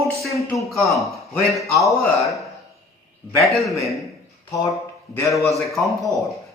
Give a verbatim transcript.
seemed to come when our battlemen thought there was a comfort